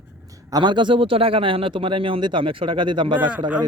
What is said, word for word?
আমার কাছে বুঝছো টাকা নাই, হ্যাঁ তোমার আমি এখন দিতাম একশো টাকা দিতাম বা পাঁচশো টাকা দিতাম।